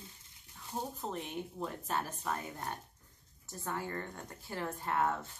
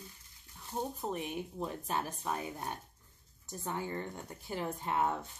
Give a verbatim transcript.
hopefully would satisfy that desire that the kiddos have